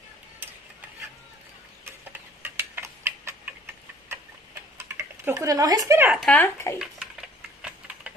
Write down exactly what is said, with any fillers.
Procura não respirar, tá, Kaique?